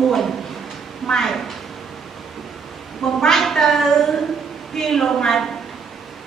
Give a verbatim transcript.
buồn mày một bát từ km